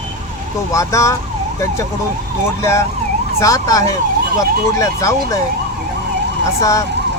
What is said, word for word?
तो वादा त्यांच्याकडून तोडल्या जात आहे किंवा तोडल्या जाऊ नये असा